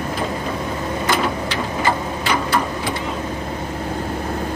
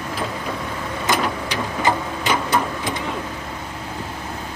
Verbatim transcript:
(no speech)